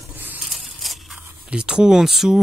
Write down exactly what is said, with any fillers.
Les trous en dessous